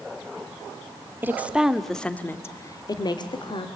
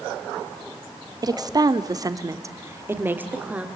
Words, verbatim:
It expands the sentiment. It makes the clown